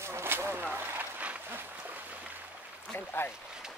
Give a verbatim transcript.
And I.